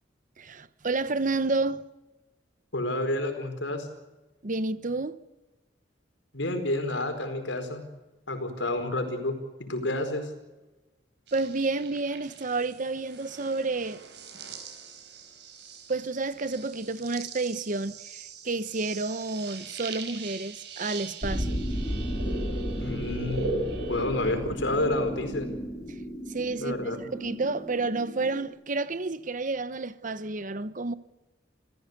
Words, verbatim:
Hola Fernando, Hola Gabriela, ¿cómo estás? bien, ¿y tú? Bien, bien, nada, acá en mi casa, acostado un ratico. ¿Y tú qué haces? Pues bien, bien, estaba ahorita viendo sobre, pues tú sabes que hace poquito fue una expedición que hicieron solo mujeres al espacio. Mm, bueno, no había escuchado de la noticia, Sí, la sí, fue hace verdad. poquito, pero no fueron, creo que ni siquiera llegaron al espacio, llegaron como